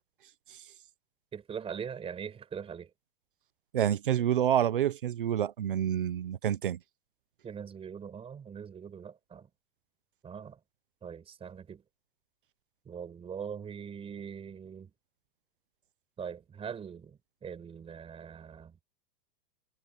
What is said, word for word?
في اختلاف عليها؟ يعني ايه في اختلاف عليها؟ يعني في ناس بيقولوا اه عربية وفي ناس بيقولوا لا من مكان تاني. في ناس بيقولوا اه وناس بيقولوا لا. اه, آه. طيب استنى كده. والله. طيب هل ال